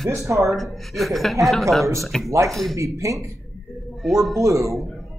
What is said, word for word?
This card, if it had colors, would likely be pink or blue,